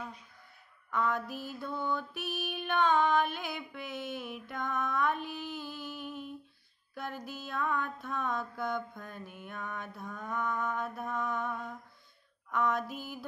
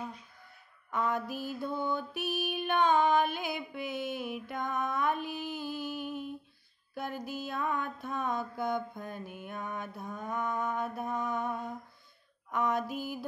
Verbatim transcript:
आदि धोती लाल पेटाली, कर दिया था कफन आधा आधा। आदि